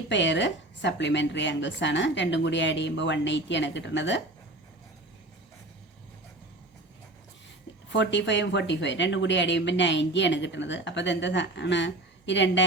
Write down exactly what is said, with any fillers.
Pair supplementary angles ആണ്. രണ്ടും കൂടി ആഡ് ചെയ്യുമ്പോൾ വൺ എയ്റ്റി ആണ് കിട്ടുന്നത്. ഫോർട്ടി ഫൈവും ഫോർട്ടി ഫൈവ് രണ്ടും കൂടി ആഡ് ചെയ്യുമ്പോൾ നയൻറ്റി ആണ് കിട്ടുന്നത്. അപ്പോൾ അതെന്താണ് ഈ രണ്ട്